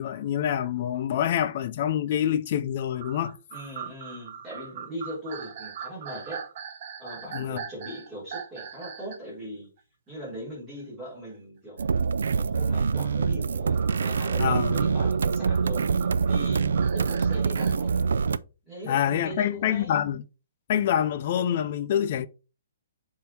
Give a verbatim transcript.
gọi như là bó, bó hẹp ở trong cái lịch trình rồi đúng không? Ừm, ừm, tại vì đi theo tour thì, ừm, khá là mệt đấy. Ờ, bạn, Đúng ờ, rồi. chuẩn bị, kiểu, sức khỏe khá là tốt, tại vì như lần đấy mình đi thì vợ mình, kiểu, nhiều hôm là toàn không đi được nữa, ngày hai ngày ba Ờ. mới ở khách sạn rồi, vì không thể có xe đi vào. Đấy, À thế là mình tách không tách may. đoàn tách đoàn một hôm là mình tự trải